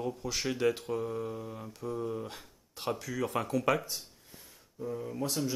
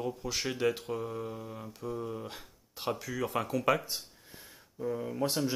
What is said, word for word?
reprocher d'être euh, un peu trapu, enfin compact. Euh, moi, ça me gêne.